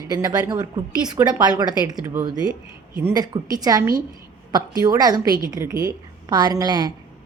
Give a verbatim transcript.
இந்த பாருங்கள், ஒரு குட்டீஸ் கூட பால் குடத்தை எடுத்துகிட்டு போகுது. இந்த குட்டிச்சாமி பக்தியோடு அதுவும் போய்கிட்டு இருக்குது. பாருங்களேன்,